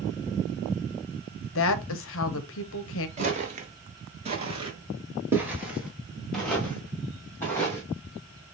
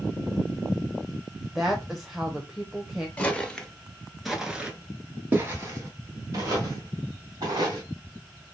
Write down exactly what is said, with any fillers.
That is how the people can't get it.